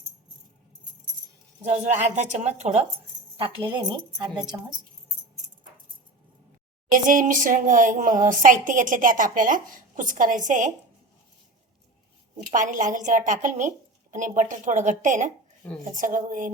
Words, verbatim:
जवळजवळ अर्धा चम्मच थोडं टाकलेलं आहे मी, अर्धा चम्मच. हे जे मिश्रण साहित्य घेतले ते आता आपल्याला कुस्करायचं आहे. पाणी लागेल तेव्हा टाकल मी, पण हे बटर थोडं घट्ट आहे ना, तर सगळं